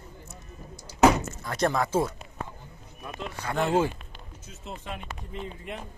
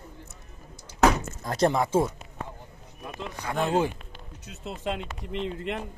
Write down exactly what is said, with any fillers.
Aka motor. Motor qanaqa uch yuz to'qson ikki ming yurgan